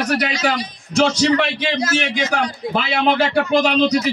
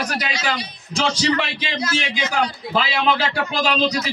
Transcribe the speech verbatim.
যাইতাম জসিম ভাইকে নিয়ে গেতাম, ভাই আমাকে একটা প্রধান অতিথি